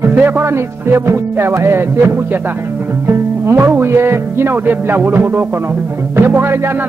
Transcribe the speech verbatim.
sekora ni sebu eh sebu cheta moru ye ginaw de bla wolo do kono e bokare janna